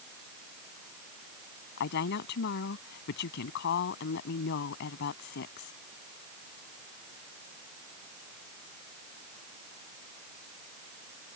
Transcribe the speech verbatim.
I dine out tomorrow, but you can call and let me know at about six.